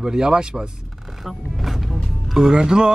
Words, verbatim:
Böyle yavaş bas. Öğrendim o.